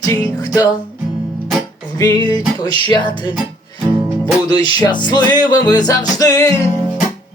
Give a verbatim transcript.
Ті, хто вміють прощати, будуть щасливими завжди.